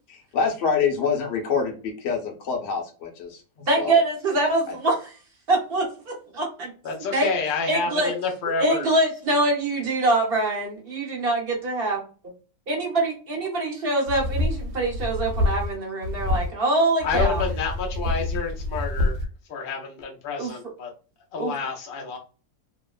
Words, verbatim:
Last Friday's wasn't recorded because of Clubhouse glitches. Thank so. goodness, because that was that was That's okay. I have it in the forever. English knowing you do not, Brian. You do not get to have anybody. Anybody shows up. Anybody shows up when I'm in the room. They're like, "Holy cow!" I would have been that much wiser and smarter for having been present, Oof. but alas, Oof. I lost.